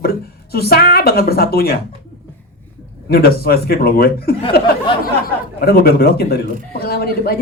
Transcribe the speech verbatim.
Ber- susah banget bersatunya. Ini udah sesuai skrip loh gue. Padahal gue belok-belokin tadi loh. Pengalaman hidup aja